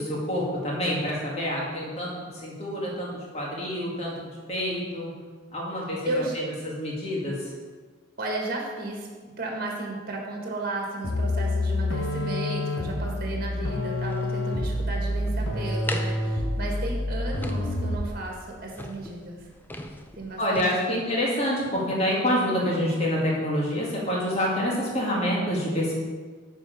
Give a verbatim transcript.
seu corpo também, para saber: "Ah, tenho tanto de cintura, tanto de quadril, tanto de peito"? Alguma vez você Eu já j fez essas medidas? Olha, já fiz pra mas assim, pra controlar, assim, os processos de emagrecimento que eu já passei na vida, tal, que eu tenho também dificuldade nesse apego, né. Mas tem anos que eu não faço essas medidas. Tem Olha, bastante acho que é interessante, porque daí com a ajuda que a gente tem na tecnologia, você pode usar até essas ferramentas de